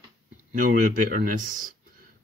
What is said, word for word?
No real bitterness.